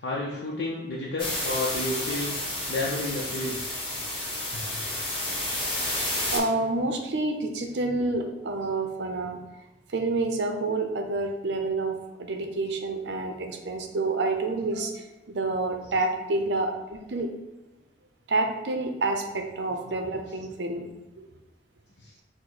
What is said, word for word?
Are you shooting digital or you feel dabble in the film? Uh, mostly digital uh, for now. Film is a whole other level of dedication and expense, though I do miss the tactile, uh, little tactile aspect of developing film.